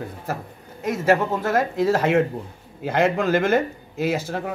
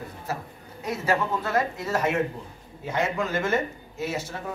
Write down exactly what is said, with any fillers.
এই দেখো কোন জায়গায়, এই যে হাইওয়েট বোর্ড, এই হাইওয়েট বোর্ড লেভেলে এই স্ট্যান্ড